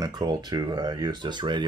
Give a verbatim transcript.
Cool to uh, use this radio.